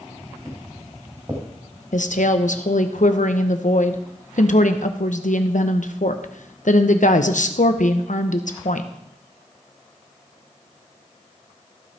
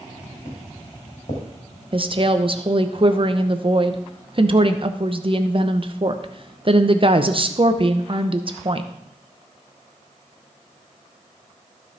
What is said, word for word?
His tail was wholly quivering in the void, contorting upwards the envenomed fork that in the guise of scorpion armed its point.